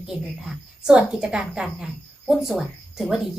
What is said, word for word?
เกณฑ์เดินทางส่วนกิจการการงานหุ้นส่วนถือว่าดี